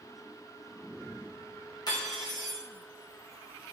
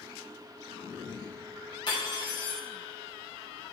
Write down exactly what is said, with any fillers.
(no speech)